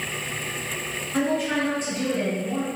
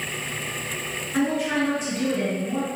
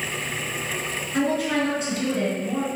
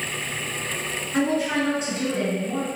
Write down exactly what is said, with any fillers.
I will try not to do it anymore.